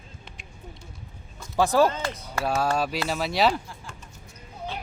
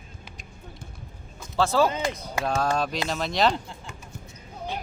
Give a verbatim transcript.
Pasok. Grabe naman yan.